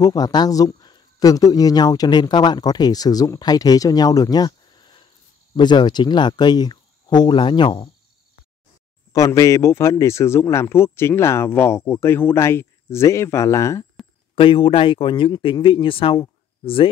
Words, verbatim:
thuốc và tác dụng tương tự như nhau, cho nên các bạn có thể sử dụng thay thế cho nhau được nhé. Bây giờ chính là cây hu lá nhỏ. Còn về bộ phận để sử dụng làm thuốc chính là vỏ của cây hu đay, rễ và lá. Cây hu đay có những tính vị như sau: rễ